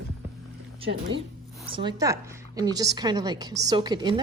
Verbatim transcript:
gently, so like that. And you just kind of like soak it in there.